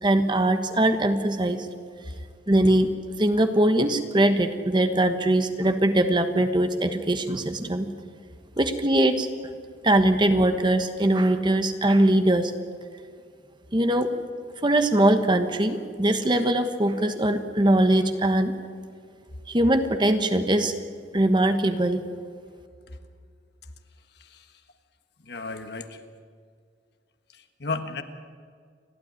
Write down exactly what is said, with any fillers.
and arts are emphasized. Many Singaporeans credit their country's rapid development to its education system, which creates talented workers, innovators, and leaders. You know, for a small country, this level of focus on knowledge and human potential is remarkable. Yeah, you're right. You know,